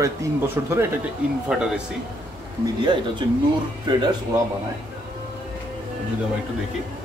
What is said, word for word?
প্রায় তিন বছর ধরে এটা একটা ইনভার্টার এসি মিডিয়া, এটা হচ্ছে নূর ট্রেডার্স, ওরা বানায়। যদি আমরা একটু দেখি